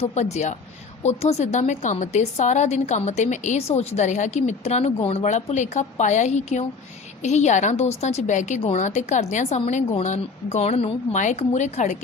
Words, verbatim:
ਉੱਥੋਂ ਭੱਜਿਆ। ਉੱਥੋਂ ਸਿੱਧਾ ਮੈਂ ਕੰਮ 'ਤੇ। ਸਾਰਾ ਦਿਨ ਕੰਮ 'ਤੇ ਮੈਂ ਇਹ ਸੋਚਦਾ ਰਿਹਾ ਕਿ ਮਿੱਤਰਾਂ ਨੂੰ ਗਾਉਣ ਵਾਲਾ ਭੁਲੇਖਾ ਪਾਇਆ ਹੀ ਕਿਉਂ। ਇਹ ਯਾਰਾਂ ਦੋਸਤਾਂ 'ਚ ਬਹਿ ਕੇ ਗਾਉਣਾ ਅਤੇ ਘਰਦਿਆਂ ਸਾਹਮਣੇ ਗਾਉਣਾ ਗਾਉਣ ਨੂੰ ਮਾਈਕ ਮੂਹਰੇ ਖੜ੍ਹ ਕੇ